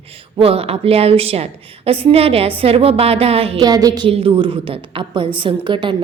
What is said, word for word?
व आपल्या आयुष्यात असणाऱ्या सर्व बाधा आहेत त्या देखील दूर होतात. आपण संकटांना